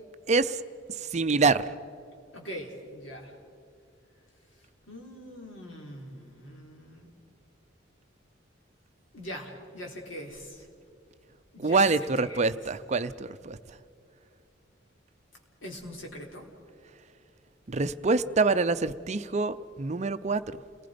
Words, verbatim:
Es similar. Ok, ya. Mm, ya, ya sé qué es. Ya ¿Cuál es tu respuesta? Es. ¿Cuál es tu respuesta? Es un secreto. Respuesta para el acertijo número cuatro.